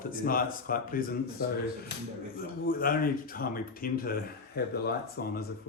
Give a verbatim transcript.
It's yeah. nice, quite pleasant. So the only time we tend to have the lights on is if